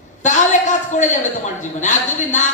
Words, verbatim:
তাহলে কাজ করে যাবে তোমার জীবনে। আর যদি না